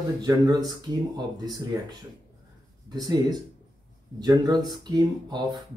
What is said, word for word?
The general scheme of this reaction. This is general scheme of